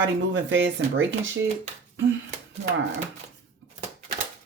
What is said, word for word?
Moving fast and breaking shit. Why?